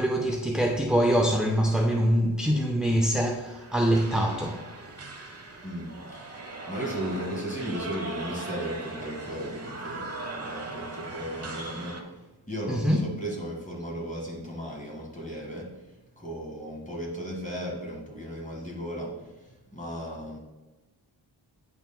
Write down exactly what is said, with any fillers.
Volevo dirti che tipo io sono rimasto almeno un, più di un mese allettato. Mm. Ma io sono una cosa simile, solo che non stavo io l'ho mm-hmm. preso in forma proprio asintomatica, molto lieve, con un pochetto di febbre, un pochino di mal di gola, ma